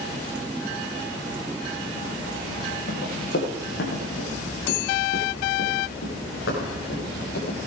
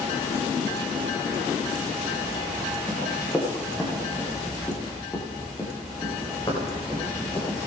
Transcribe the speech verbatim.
(no speech)